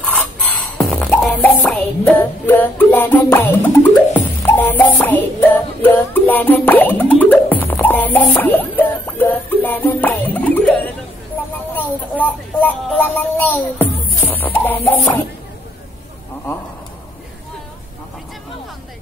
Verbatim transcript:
Lemonade, le, le, lemonade. Lemonade, le, le, lemonade. Lemonade, le, le, lemonade. Lemonade, le, le, lemonade. Lemonade. Uh-huh.